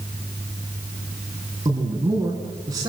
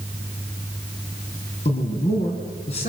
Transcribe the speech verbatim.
A moment more, the